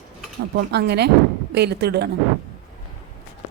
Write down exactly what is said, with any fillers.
അപ്പം അങ്ങനെ വെയിലത്തിടുകയാണ്.